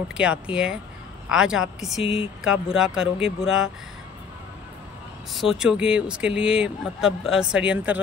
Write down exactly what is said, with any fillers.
उठ के आती है। आज आप किसी का बुरा करोगे, बुरा सोचोगे, उसके लिए मतलब षड्यंत्र